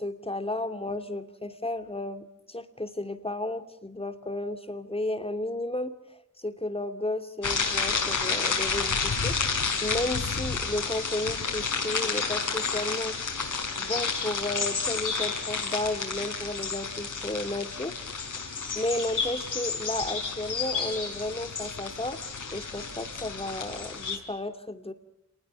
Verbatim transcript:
ce cas-là, moi, je préfère euh, dire que c'est les parents qui doivent quand même surveiller un minimum ce que leur gosse euh, voit sur euh, les réseaux sociaux, même si le contenu qui est créé n'est pas spécialement bon pour euh, telle ou telle tranche d'âge ou même pour les adultes euh, matures. Mais n'empêche que là, actuellement, on est vraiment face à ça et je pense pas que ça va disparaître de